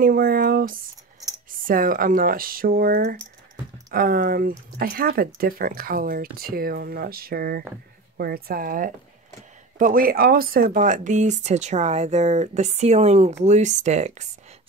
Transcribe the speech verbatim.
anywhere else, so I'm not sure. Um, I have a different color too. I'm not sure where it's at. But we also bought these to try. They're the sealing glue sticks.